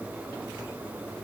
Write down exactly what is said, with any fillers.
(no speech)